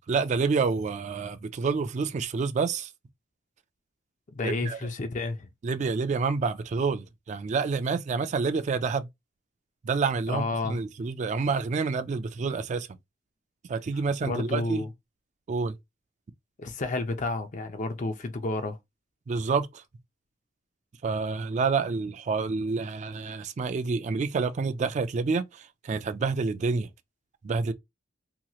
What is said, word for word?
لا ده ليبيا وبترول وفلوس، مش فلوس بس. ده ايه ليبيا فلوس ايه تاني؟ ليبيا ليبيا منبع بترول يعني. لا لا، مس- يعني مثلا ليبيا فيها ذهب. ده اللي عامل لهم اصلا اه. الفلوس بقى. هم اغنياء من قبل البترول اساسا. فتيجي مثلا دلوقتي. برضو قول. الساحل بتاعهم يعني برضو في تجارة. بالظبط. فلا لا الحوار ال- اسمها ايه دي، امريكا لو كانت دخلت ليبيا كانت هتبهدل الدنيا. هتبهدل.